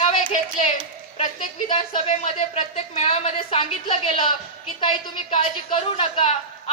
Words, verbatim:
मेळावे घेतले, प्रत्येक विधानसभेमध्ये प्रत्येक मेळाव्यामध्ये सांगितलं गेलं की ताई तुम्ही काळजी करू नका,